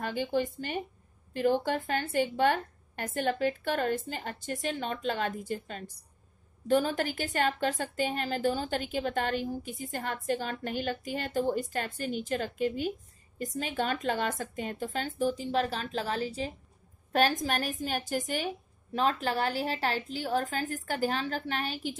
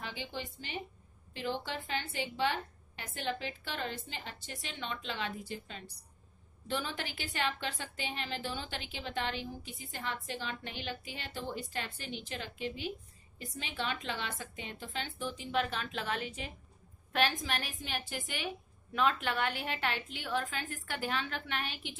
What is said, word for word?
धागे को इसमें पिरोकर फ्रेंड्स एक बार ऐसे लपेट कर और इसमें अच्छे से नॉट लगा दीजिए फ्रेंड्स। दोनों तरीके से आप कर सकते हैं, मैं दोनों तरीके बता रही हूँ। किसी से हाथ से गांठ नहीं लगती है तो वो इस टाइप से नीचे रख के भी इसमें गांठ लगा सकते हैं। तो फ्रेंड्स दो तीन बार गांठ लगा लीजिए। फ्रेंड्स मैंने इसमें अच्छे से नॉट लगा ली है टाइटली। और फ्रेंड्स इसका ध्यान रखना है कि